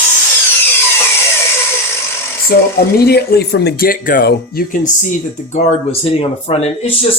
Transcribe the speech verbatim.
So immediately from the get-go, you can see that the guard was hitting on the front end. It's just